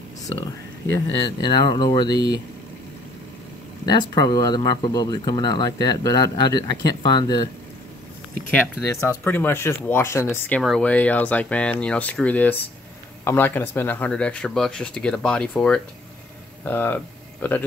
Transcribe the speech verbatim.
So yeah, and, and I don't know where the, that's probably why the micro bubbles are coming out like that, but I, I, just, I can't find the the cap to this. I was pretty much just washing the skimmer away. I was like, man, you know, screw this. I'm not going to spend a hundred extra bucks just to get a body for it. Uh, but I just